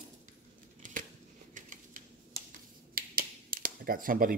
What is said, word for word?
I got somebody